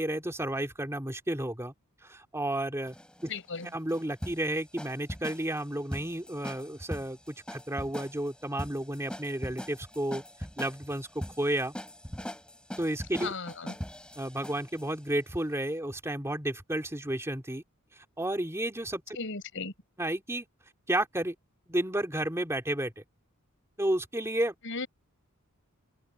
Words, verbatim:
रहे तो सर्वाइव करना मुश्किल होगा। और बिल्कुल। इसमें हम लोग लकी रहे कि मैनेज कर लिया, हम लोग नहीं अ, स कुछ खतरा हुआ जो तमाम लोगों ने अपने रिलेटिव्स को, लव्ड वन्स को खोया। तो इसके लिए हाँ, अ, भगवान के बहुत ग्रेटफुल रहे, उस टाइम बहुत डिफ़िकल्ट सिचुएशन थी। और ये जो सबसे सीरियसली। आई कि क्या करें दिन भर घर में बैठे-बैठे, तो उसके लिए हुँ,